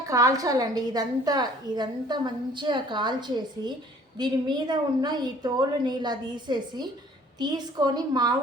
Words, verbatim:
కాల్చాలండి. ఇదంతా ఇదంతా మంచిగా కాల్చేసి దీని మీద ఉన్న ఈ తోలుని ఇలా తీసేసి తీసుకొని మామూలు